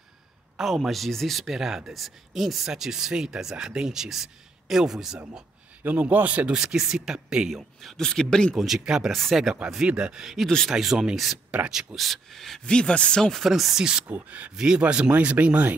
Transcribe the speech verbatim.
Almas desesperadas, insatisfeitas, ardentes, eu vos amo. Eu não gosto é dos que se tapeiam, dos que brincam de cabra cega com a vida e dos tais homens práticos. Viva São Francisco! Viva as mães bem mães!